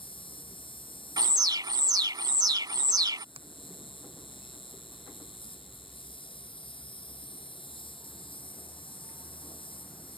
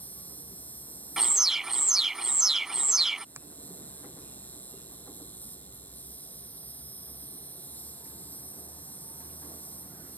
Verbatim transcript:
(no speech)